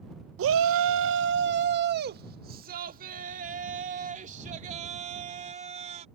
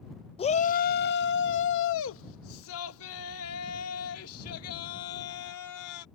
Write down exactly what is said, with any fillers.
Woo! Selfish sugar!